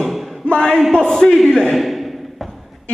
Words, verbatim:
Ma è impossibile!